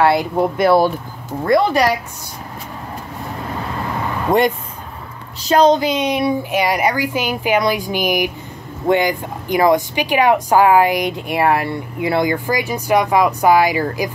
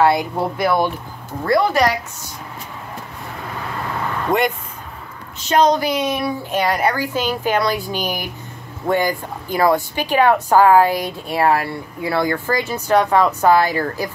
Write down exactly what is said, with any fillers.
We'll build real decks with shelving and everything families need, with, you know, a spigot outside and, you know, your fridge and stuff outside, or if